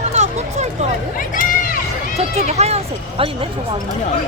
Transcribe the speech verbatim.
하나 꽂혀있더라고. 저쪽에 하얀색. 아닌데? 저거 아니야. 아니야, 아니야.